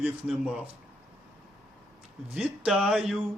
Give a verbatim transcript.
не мав. Вітаю!